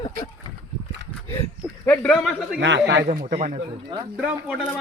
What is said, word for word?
drum असला तर drum पोटाला